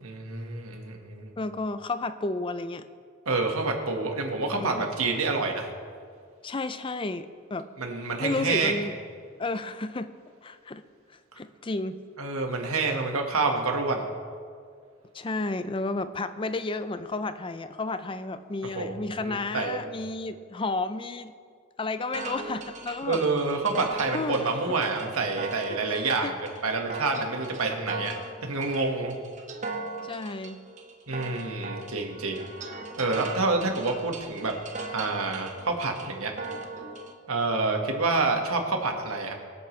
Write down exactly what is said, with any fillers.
อืมอืมอืมแล้วก็ข้าวผัดปูอะไรเงี้ยเออข้าวผัดปูอย่างผมว่าข้าวผัดแบบจีนนี่อร่อยนะใช่ใช่แบบมันมันแไม่รู้สิห้งมันเออจริงๆเออมันแห้งแล้วมันก็ข้าวมันก็ร่วนใช่แล้วก็แบบผักไม่ได้เยอะเหมือนข้าวผัดไทยอ่ะข้าวผัดไทยแบบมีโอ้โหอะไรมีคะน้าใส่มีหอมมีอะไรก็ไม่รู้อะแล้วก็เอแบบอข้าวผัดไทยเออมันป่นมามั่วอะมันใส่ใส่หลายๆอย่างเกินไปแล้วรสชาติมันไม่รู้จะไปทางไหนอ่ะงงใช่ๆอืมจริงจริงเออแล้วถ้าถ้าเกิดว่าพูดถึงแบบอ่าข้าวผัดอย่างเงี้ยเออคิดว่าชอบข้าวผัดอะไรอ่ะ